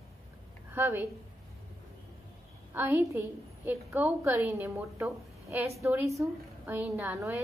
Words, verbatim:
હવે અહીંથી એક કર્વ કરીને મોટો એસ દોરીશું, અહીં નાનો એસ